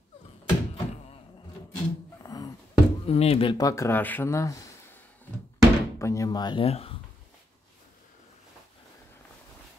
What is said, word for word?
Мебель покрашена, понимали.